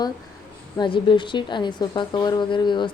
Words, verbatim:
माझी बेडशीट आणि sofa cover वगैरे व्यवस्थित